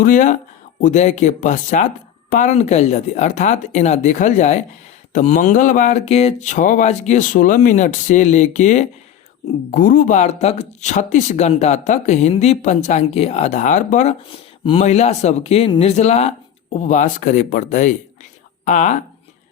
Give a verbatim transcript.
सूर्य उदय के पश्चात पारण कल जाती। अर्थात एना देखल जाए तो मंगलवार के छः बज के सोलह मिनट से लेके गुरुवार तक छत्तीस घंटा तक हिंदी पंचांग के आधार पर महिला सबके निर्जला उपवास करे पड़ते। आ